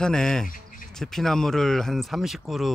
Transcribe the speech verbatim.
산에 제피나무를 한 삼십 그루